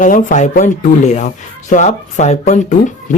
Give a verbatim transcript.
Five point two ले रहा हूँ। सो आप फाइव पॉइंट टू भी